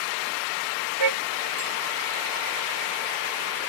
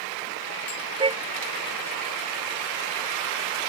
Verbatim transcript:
(no speech)